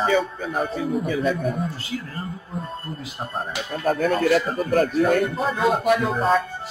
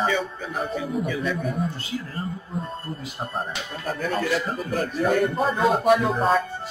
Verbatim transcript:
É o canal que não quer girando quando tudo está parado. Tá vendo direto do Brasil. Pode, pode, pode.